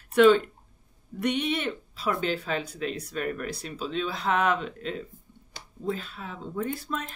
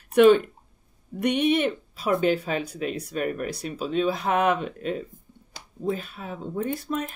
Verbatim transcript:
So the Power B I file today is very, very simple. You have, uh, we have, what is my